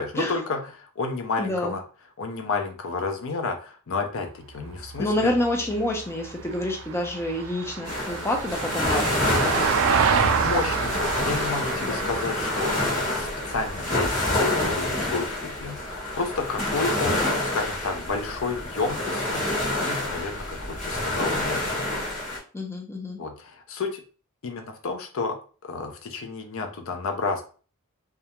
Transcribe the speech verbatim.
Но только он не Да. маленького он не маленького размера, но опять-таки он не в Ну, смысле наверно, очень мощный, если ты говоришь, что даже яичная скорлупа туда попадает. Мощный. Я не могу тебе сказать, что он специально просто какой-то, скажем так, большой ёмкости, наверно, какой-то скорлупы. Мгм, мгм. Вот. Суть именно в том, что, э, в течение дня туда набрас